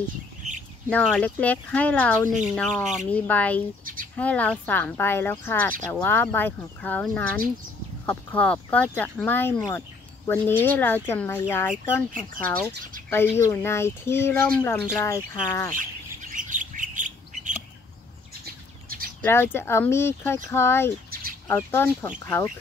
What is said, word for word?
หน่อเล็กๆให้เราหนึ่งหน่อมีใบให้เราสามใบแล้วค่ะแต่ว่าใบของเขานั้นขอบขอบก็จะไม่หมดวันนี้เราจะมาย้ายต้นของเขาไปอยู่ในที่ร่มรำไรค่ะเราจะเอามีดค่อยๆเอาต้นของเขา